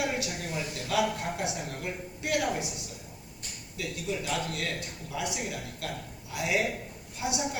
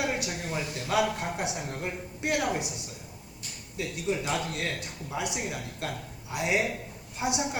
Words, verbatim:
를 적용할 때만 감가상각을 빼라고 했었어요. 근데 이걸 나중에 자꾸 말썽이 나니까 아예 환산가